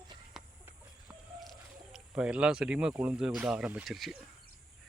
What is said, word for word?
இப்போ எல்லா செடியுமே கொழுந்து விட ஆரம்பிச்சிருச்சு.